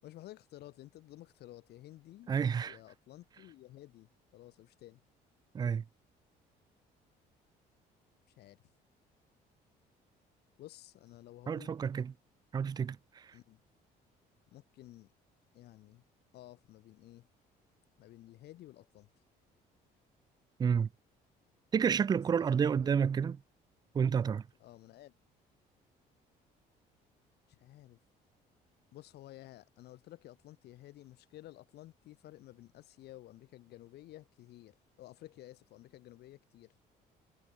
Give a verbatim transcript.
مش محتاج اختيارات لان انت قدامك اختيارات: يا هندي ايوه. يا اطلنطي يا هادي. خلاص مفيش تاني. ايوه. مش عارف. بص انا لو حاول هقول. تفكر كده، حاول تفتكر. مم، ممكن يعني اقف ما بين ايه، ما بين الهادي والاطلنطي. امم افتكر شكل الكرة حاسس الأرضية ال قدامك كده وانت هتعرف. اه ما انا قاعد. مش عارف. بص هو يا انا قلت لك يا اطلنطي يا هادي. مشكله الاطلنطي فرق ما بين اسيا وامريكا الجنوبيه كتير، او افريقيا اسف وامريكا الجنوبيه كتير.